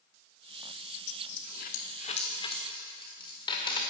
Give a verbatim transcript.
(no speech)